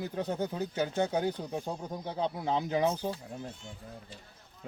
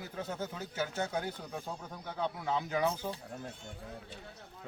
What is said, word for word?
મિત્ર સાથે થોડીક ચર્ચા કરીશું. તો સૌપ્રથમ કાકા આપનું નામ જણાવશો? રમેશ.